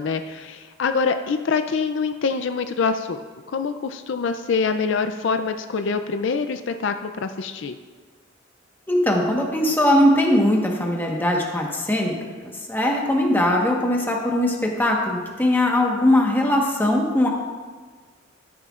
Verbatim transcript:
né. Agora, e para quem não entende muito do assunto, como costuma ser a melhor forma de escolher o primeiro espetáculo para assistir? Então, quando a pessoa não tem muita familiaridade com artes cênicas, é recomendável começar por um espetáculo que tenha alguma relação com